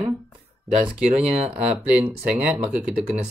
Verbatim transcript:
dan sekiranya uh, plane sengat, maka kita kena